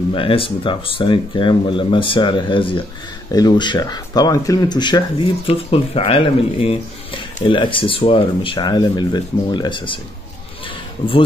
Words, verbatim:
المقاس بتاع فستانك كام ولا ما سعر هذه الوشاح. طبعا كلمة وشاح دي بتدخل في عالم الايه الاكسسوار مش عالم الفيتمون الاساسي.